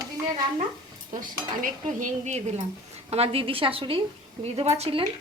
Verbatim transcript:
দিনের রান্না। তো আমি একটু হিং দিয়ে দিলাম। আমার দিদি শাশুড়ি বিধবা ছিলেন,